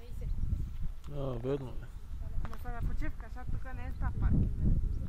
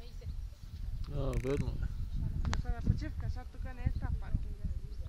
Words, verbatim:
Ah, vero. No se había puesto cachar tu canesta.